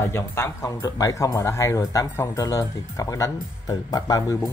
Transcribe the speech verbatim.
Dòng tám không bảy không là đã hay rồi, tám không trở lên thì các bác đánh từ bắt ba mươi bốn